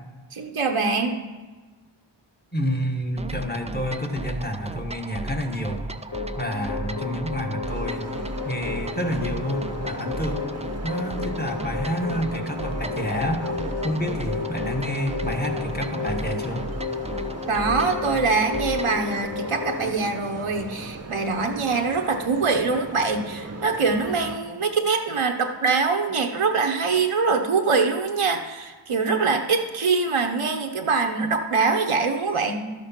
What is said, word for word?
Xin chào bạn. Ừm, dạo này tôi có thời gian rảnh và tôi nghe nhạc khá là nhiều, và một trong những bài mà tôi nghe rất là nhiều luôn là ấn tượng nó chính là bài hát Kẻ Cắp Mặt Bà Già. Không biết thì bạn đã nghe bài hát Kẻ Cắp Mặt Bà Già chưa? Đó, tôi đã nghe bài à, Chị Cắp Cặp Bà Già rồi. Bài đó nha, nó rất là thú vị luôn các bạn. Nó kiểu nó mang mấy cái nét mà độc đáo, nhạc nó rất là hay, nó rất là thú vị luôn đó nha. Kiểu rất là ít khi mà nghe những cái bài mà nó độc đáo như vậy luôn các bạn.